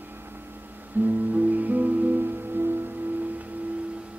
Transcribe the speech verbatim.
(no speech)